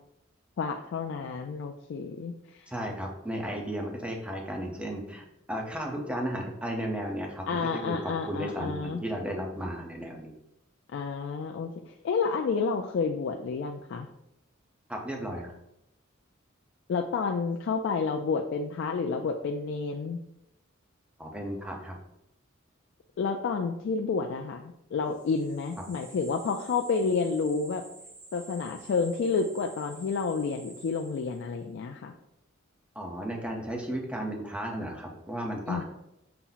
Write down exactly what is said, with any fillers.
พระเท่านั้นโอเคใช่ครับในไอเดียมันก็จะคล้ายๆกันอย่างเช่นเอ่อข้าวทุกจานอาหารอะไรแนวๆเนี้ยครับอ่ามันก็จะอ่าอ่าคือขอบคุณอ่าอ่าในสารอาหารที่เราได้รับมาในแนวนี้อ่าโอเคเอ๊ะแล้วอันนี้เราเคยบวชหรือยังคะครับเรียบร้อยครับแล้วตอนเข้าไปเราบวชเป็นพระหรือเราบวชเป็นเนนขอเป็นผัดครับแล้วตอนที่บวชอะค่ะเราอินไหมหมายครับถึงว่าพอเข้าไปเรียนรู้แบบศาสนาเชิงที่ลึกกว่าตอนที่เราเรียนอยู่ที่โรงเรียนอะไรอย่างเงี้ยค่ะอ๋อในการใช้ชีวิตการเป็นพระนะครับว่ามันต่างอืม